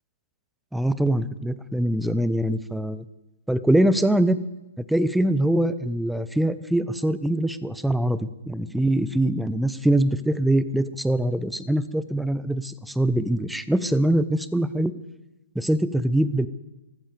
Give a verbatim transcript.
اه طبعا كانت كليه احلامي من زمان يعني ف فالكليه نفسها عندنا هتلاقي فيها اللي هو ال... فيها في اثار انجلش واثار عربي، يعني في في يعني ناس في ناس بتفتكر دي كليه اثار عربي، اصلا انا اخترت بقى انا ادرس اثار بالانجلش، نفس المنهج نفس كل حاجه، بس انت بتاخديه